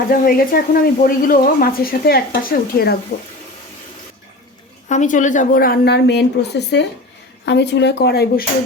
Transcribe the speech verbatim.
ভাজা হয়ে গেছে। এখন আমি বড়িগুলো মাছের সাথে এক পাশে উঠিয়ে রাখবো। আমি চলে যাব রান্নার মেন প্রসেসে। আমি চুলায় কড়াই বসিয়ে